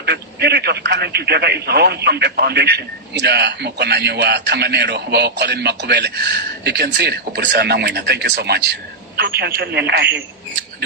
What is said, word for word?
The spirit of coming together is wrong from the foundation. Yeah, Mokonanyo wa Tanganero wa Colin Makubele. You can see it. Thank you so much. Good chance ahead.